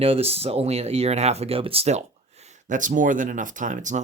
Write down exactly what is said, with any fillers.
know this is only a year and a half ago, but still, that's more than enough time. It's not